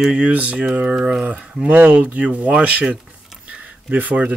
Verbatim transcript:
You use your uh, mold, you wash it before the